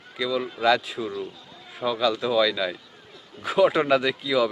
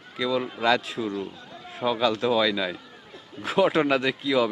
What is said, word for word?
কেবল রাত শুরু, সকাল তো হয় নাই, ঘটনা যে কি হবে।